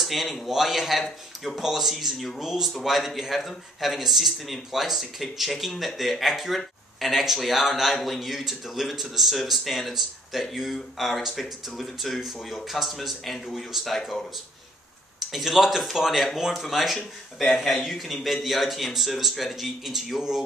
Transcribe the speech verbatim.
understanding why you have your policies and your rules the way that you have them, having a system in place to keep checking that they're accurate and actually are enabling you to deliver to the service standards that you are expected to deliver to for your customers and or your stakeholders. If you'd like to find out more information about how you can embed the O T M service strategy into your